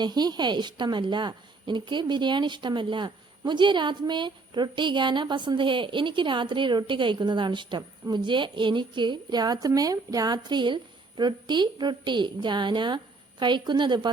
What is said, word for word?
नहीं है ഇഷ്ടമല്ല, എനിക്ക് ബിരിയാണി ഇഷ്ടമല്ല. മുझे रात में रोटी खाना पसंद है, എനിക്ക് രാത്രി റൊട്ടി കഴിക്കുന്നതാണ് ഇഷ്ടം. മുझे എനിക്ക് रात में രാത്രിയിൽ റൊട്ടി റൊട്ടി ജാന കഴിക്കുന്നത്